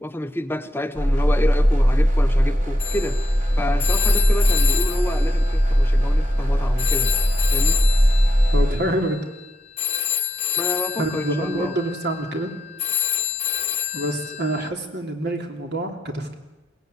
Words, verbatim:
وافهم الفيدباكس بتاعتهم اللي هو ايه رايكم، عاجبكم ولا مش عاجبكم كده. فالصراحه الناس كلها كانوا بيقولوا ان هو لازم تفتح وشجعوني افتح مطعم وكده، فاهمني؟ هو دي حاجة حلوة جدا. ما بفكر ان شاء أنا برضه الله. نفسي أعمل كده، بس أنا حاسس إن دماغي في الموضوع كتفت.